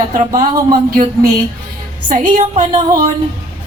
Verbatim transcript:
trabaho mangyud mi sa iyong panahon